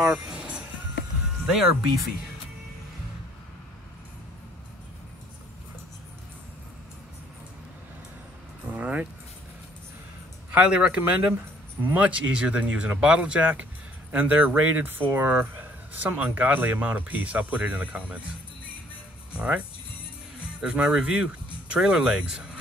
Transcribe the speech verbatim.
are, they are beefy. All right. Highly recommend them. Much easier than using a bottle jack, and they're rated for some ungodly amount of piece. I'll put it in the comments. All right. There's my review. Trailer legs.